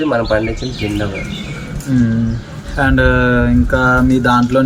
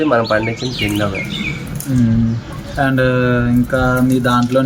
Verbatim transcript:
మనం పండించింది తినడమే. అండ్ ఇంకా మీ దాంట్లో